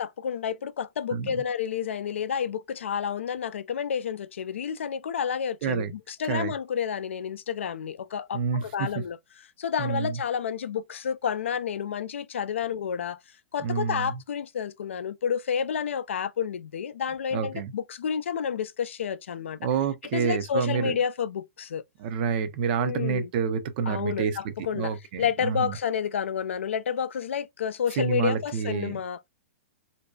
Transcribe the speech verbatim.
తప్పకుండా. ఇప్పుడు కొత్త బుక్ హ్మ్. ఏదైనా రిలీజ్ అయింది. లేదా ఈ బుక్ చాలా ఉందని నాకు రికమెండేషన్స్ వచ్చేవి. రీల్స్ అన్ని కూడా అలాగే వచ్చేవి. కరెక్ట్. Bookstagram correct. అనుకునేదాన్ని నేను ఇన్‌స్టాగ్రామ్‌ని ఒక అప్ హ్మ్. ఒక కాలంలో. సో, దానివల్ల హ్మ్. చాలా మంచి బుక్స్ కొన్నాను నేను. మంచివి చదివాను గూడా. కొత్త కొత్త హ్మ్. యాప్స్ గురించి తెలుసుకున్నాను. ఇప్పుడు ఫేబుల్ అనే ఒక యాప్ ఉండిద్ది. దాంట్లో ఏంటంటే ఓకే. బుక్స్ గురించే మనం discuss చేయొచ్చనమాట. It okay. Is like so, social మీరు మీడియా ఫర్ బుక్స్. రైట్. మీరు హ్మ్. ఆల్టర్‌నేట్ వెతుక్కున్నారు మీ అవును. టేస్ట్‌లకి. తప్పకుండా. ఓకే. లెటర్ ఆహా! బాక్స్ అనేది కనుగొన్నాను. Letter box is like social media for సినిమాలకి సినిమా.